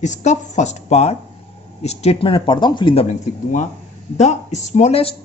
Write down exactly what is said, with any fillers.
इसका first part statement में पढ़ता हूँ, फिल इन द ब्लैंक्स लिख दूंगा। The smallest